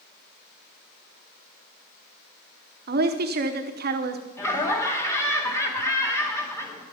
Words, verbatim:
Always be sure that the kettle is